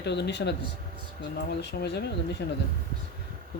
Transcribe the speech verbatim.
এটা ওদের নিশানা দিচ্ছে, নামাজের সময় যাবে ওদের নিশানা দেন।